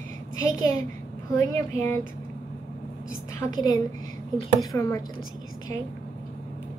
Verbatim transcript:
Take it, put it in your pants, just tuck it in in case for emergencies, okay?